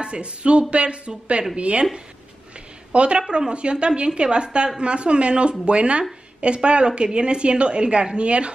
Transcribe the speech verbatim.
hace súper, súper bien. Otra promoción también que va a estar más o menos buena es para lo que viene siendo el Garnier